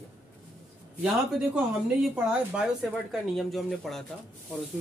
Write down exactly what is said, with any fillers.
यहाँ पे देखो हमने ये पढ़ा है बायोसेवर्ट का नियम जो हमने पढ़ा था और उसमें